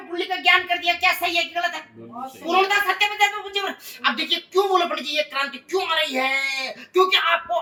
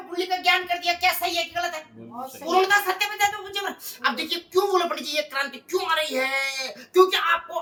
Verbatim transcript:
Pulley का ज्ञान कर दिया, क्या सही है कि गलत है? पूर्णतः सत्य में जाते हो जीवन। अब देखिए क्यों बोलो पंडित जी ये क्रांति क्यों आ रही है, क्योंकि आपको